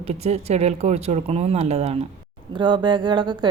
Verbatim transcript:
ഒപ്പിച്ച് ചെടികൾക്ക് ഒഴിച്ചു കൊടുക്കുന്നത് നല്ലതാണ്. ഗ്രോ ബാഗുകളൊക്കെ